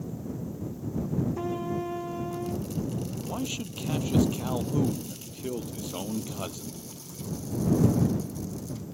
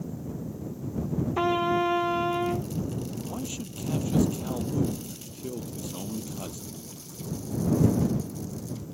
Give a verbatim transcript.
Why should Cassius Calhoun have killed his own cousin?